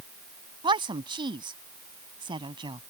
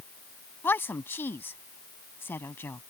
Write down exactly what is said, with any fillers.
Buy some cheese, said Ojo.